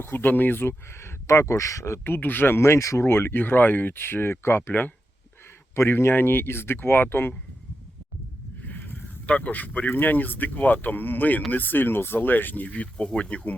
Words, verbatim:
донизу. Також тут вже меншу роль іграють капля в порівнянні із дикватом. Також в порівнянні з дикватом ми не сильно залежні від погодних умов.